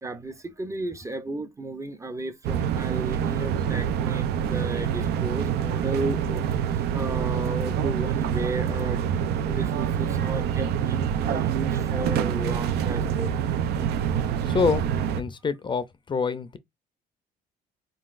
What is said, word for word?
Yeah, basically, it's about moving away from a technique uh, discourse model uh, to one where uh, resources are kept used for long time. So instead of throwing